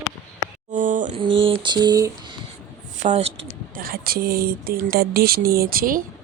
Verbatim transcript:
নিয়েছি ফার্স্ট দেখাচ্ছি এই তিনটা ডিশ নিয়েছি।